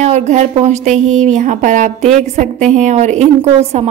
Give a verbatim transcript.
और घर पहुंचते ही यहाँ पर आप देख सकते हैं और इनको समा